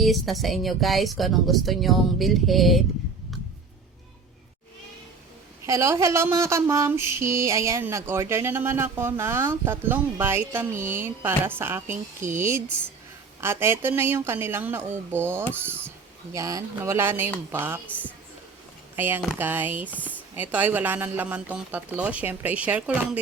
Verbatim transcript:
Is nasa inyo guys kung anong gusto nyong bilhin. Hello, hello mga kamamshi. Ayan, nag-order na naman ako ng tatlong vitamin para sa aking kids. At eto na yung kanilang naubos. Ayan, nawala na yung box. Ayan guys. Ito ay wala nang laman tong tatlo. Syempre, i-share ko lang din